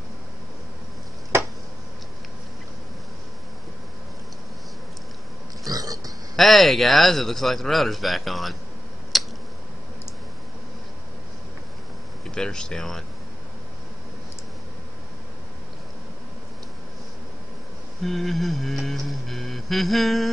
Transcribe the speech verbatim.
Hey guys, it looks like the router's back on. You better stay on.